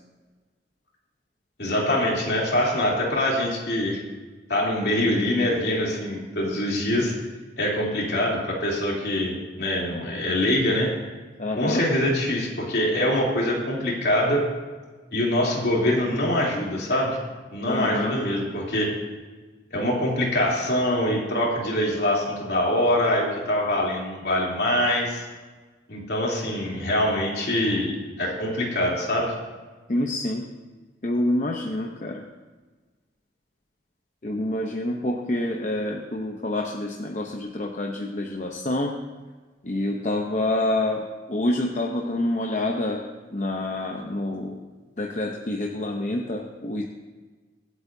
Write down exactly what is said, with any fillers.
Exatamente, não é fácil, não. Até pra gente que tá no meio ali, né, vendo assim todos os dias, é complicado pra pessoa que, né, não é é leiga, né? Com Aham. certeza é difícil, porque é uma coisa complicada e o nosso governo não ajuda, sabe? Não ajuda Aham. mesmo, porque é uma complicação e troca de legislação toda hora, aí o que estava valendo não vale mais. Então, assim, realmente é complicado, sabe? Sim, sim. Eu imagino, cara. Eu imagino porque é, tu falaste desse negócio de trocar de legislação e eu tava hoje eu tava dando uma olhada na no decreto que regulamenta o